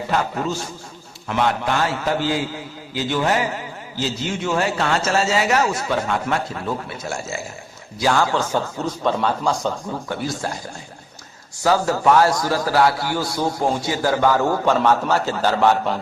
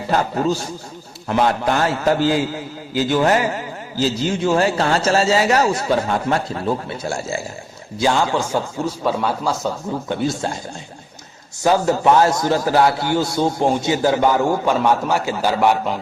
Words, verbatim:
बैठा पुरुष हमारा कहाँ, तब ये ये जो है ये जीव जो है कहाँ चला जाएगा, उस परमात्मा के लोक में चला जाएगा, जहां पर सतपुरुष परमात्मा सतगुरु कबीर साहब है। शब्द पाए सूरत राखियो सो पहुंचे दरबार, वो परमात्मा के दरबार पहुंचे।